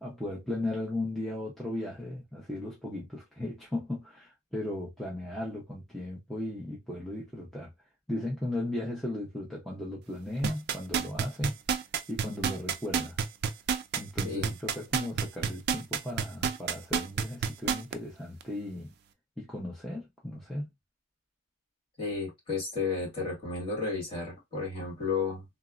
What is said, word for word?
a poder planear algún día otro viaje, así de los poquitos que he hecho, pero planearlo con tiempo y, y poderlo disfrutar. Dicen que uno el viaje se lo disfruta cuando lo planea, cuando lo hace y cuando lo recuerda. Entonces sí, toca como sacar el tiempo para, para hacer un viajecito bien interesante y, y conocer, conocer. Sí, pues te, te recomiendo revisar, por ejemplo,